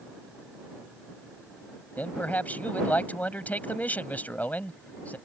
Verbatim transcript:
Then perhaps you would like to undertake the mission, Mister Owen.